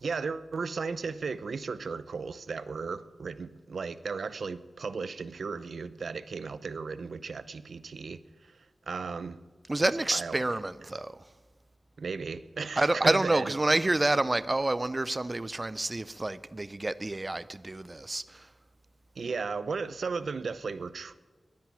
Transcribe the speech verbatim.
Yeah, there were scientific research articles that were written, like that were actually published and peer reviewed, that it came out they were written with ChatGPT. Um, was that an experiment though? Maybe. I don't I don't know, because when I hear that I'm like, oh, I wonder if somebody was trying to see if like they could get the A I to do this. Yeah, one some of them definitely were tr-